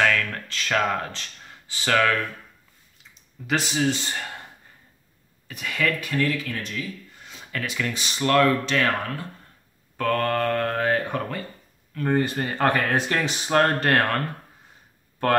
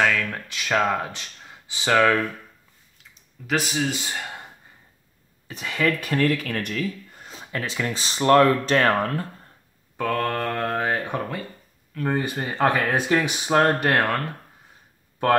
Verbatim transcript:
same charge. So this is, it's head kinetic energy, and it's getting slowed down by, hold on, wait, moves me, okay, it's getting slowed down